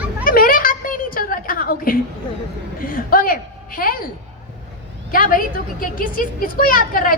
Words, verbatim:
मेरे हाथ में ही नहीं चल रहा। हाँ ओके ओके हेल क्या भाई तू कि, किस चीज किसको याद कर रहा है?